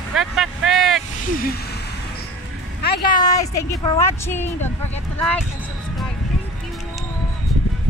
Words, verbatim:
Back, back, back! Hi guys, thank you for watching. Don't forget to like and subscribe. Thank you.